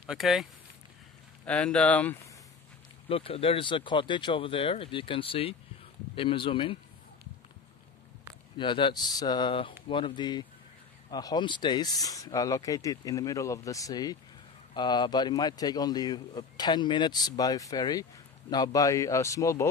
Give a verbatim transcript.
Okay, and um, look, there is a cottage over there, if you can see. Let me zoom in. Yeah, that's uh, one of the uh, homestays uh, located in the middle of the sea, uh, but it might take only uh, ten minutes by ferry. Now by a small boat